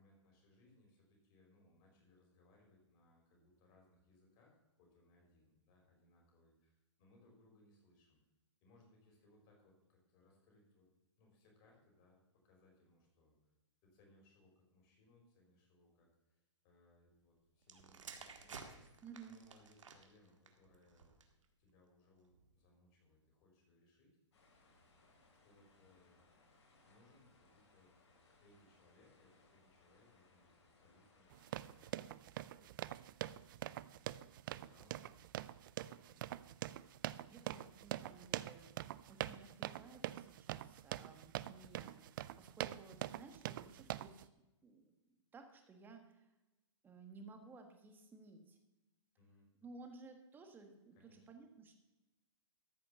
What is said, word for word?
момент нашей жизни все-таки ну, начали разговаривать на как будто разных языках, хоть он и один, да, одинаковый, но мы друг друга не слышим. И может быть, если вот так вот как-то раскрыть вот, ну, все карты, да, показать ему, что ты ценишь его как мужчину, ценишь его как э, вот, семейный, но есть проблема, которая тебя уже вот замучила, и ты хочешь ее решить, то вот, э, нужен какой-то третий человек, и этот третий человек так, что я э, не могу объяснить. Mm-hmm. Ну, он же тоже, Конечно. Тут же понятно, что